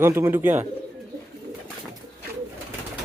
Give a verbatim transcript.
এখন তুমি ঢুকিয়া